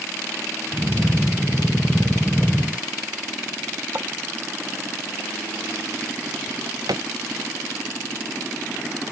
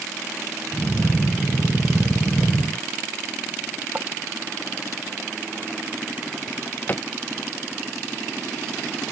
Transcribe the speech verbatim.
(no speech)